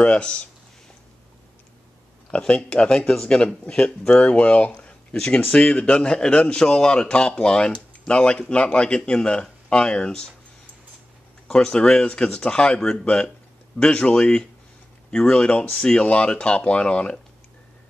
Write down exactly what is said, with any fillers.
dress. I think I think this is going to hit very well. As you can see, it doesn't it doesn't show a lot of top line, not like not like it in the irons. Of course there is because it's a hybrid, but visually you really don't see a lot of top line on it.